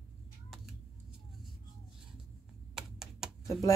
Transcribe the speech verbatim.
The black